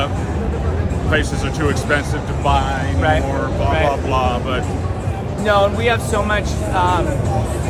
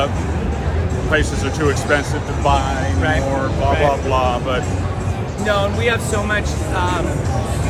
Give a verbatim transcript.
Places are too expensive to buy anymore, right. blah, right. blah, blah, but... No, we have so much um,